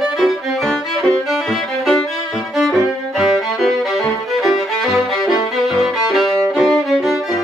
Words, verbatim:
(no speech)